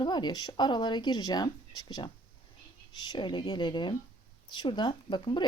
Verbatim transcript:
var ya, şu aralara gireceğim, çıkacağım. Şöyle gelelim. Şuradan bakın buraya